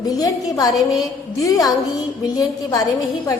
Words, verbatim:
विलियन के बारे में, द्विआंगी विलियन के बारे में ही पढ़